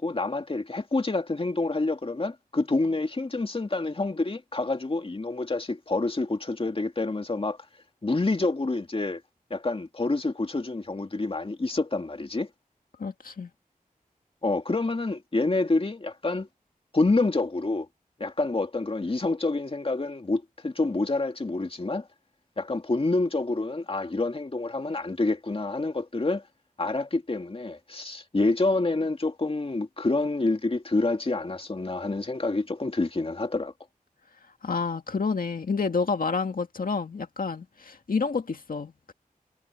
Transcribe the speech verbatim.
남한테 이렇게 해코지 같은 행동을 하려고 그러면 그 동네에 힘 좀 쓴다는 형들이 가가지고 이놈의 자식 버릇을 고쳐줘야 되겠다 이러면서 막 물리적으로 이제 약간 버릇을 고쳐주는 경우들이 많이 있었단 말이지. 그렇지. 어, 그러면은 얘네들이 약간 본능적으로 약간 뭐 어떤 그런 이성적인 생각은 못, 좀 모자랄지 모르지만 약간 본능적으로는 아, 이런 행동을 하면 안 되겠구나 하는 것들을 알았기 때문에 예전에는 조금 그런 일들이 덜하지 않았었나 하는 생각이 조금 들기는 하더라고. 아, 그러네. 근데 너가 말한 것처럼 약간 이런 것도 있어.